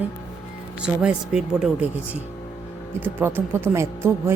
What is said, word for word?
সবাই স্পিড বোটে উঠে গেছি, কিন্তু প্রথম প্রথম এত ভয়